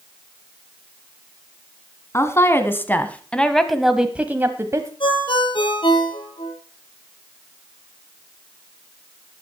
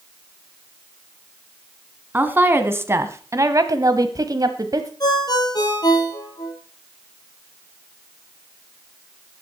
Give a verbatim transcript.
I'll fire this stuff, and I reckon they'll be picking up the bits.